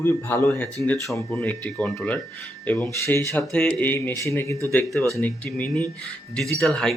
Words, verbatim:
খুবই ভালো hatching rate সম্পূর্ণ একটি কন্ট্রোলার এবং সেই সাথে এই মেশিনে কিন্তু দেখতে পাচ্ছেন একটি মিনি ডিজিটাল হাই